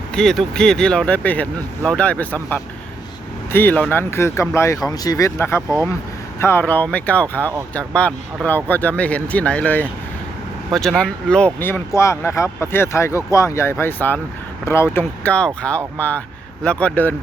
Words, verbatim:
ที่ทุกที่ที่เราได้ไปเห็นเราได้ไปสัมผัสที่เหล่านั้นคือกำไรของชีวิตนะครับผมถ้าเราไม่ก้าวขาออกจากบ้านเราก็จะไม่เห็นที่ไหนเลยเพราะฉะนั้นโลกนี้มันกว้างนะครับประเทศไทยก็กว้างใหญ่ไพศาลเราจงก้าวขาออกมาแล้วก็เดิน